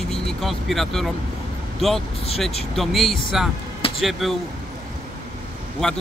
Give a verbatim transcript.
winni konspiratorom dotrzeć do miejsca, gdzie był ładunek.